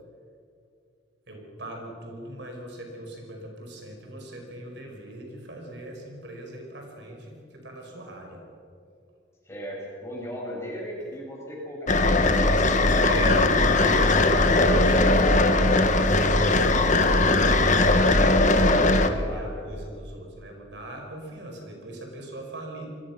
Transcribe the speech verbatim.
Eu pago tudo, mas você tem os cinquenta por cento e você tem o dever de fazer essa empresa ir para frente, que está na sua área. Certo. Mão de obra dele e você colocar. Coisa dos outros, né? Dá confiança. Depois, se a pessoa falir,